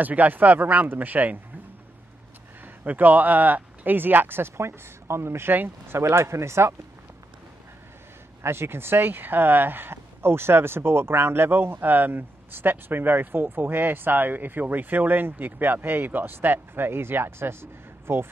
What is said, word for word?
As we go further around the machine, we've got uh, easy access points on the machine, so we'll open this up. As you can see, uh, all serviceable at ground level. Um, steps been very thoughtful here, so if you're refueling, you can be up here, you've got a step for easy access for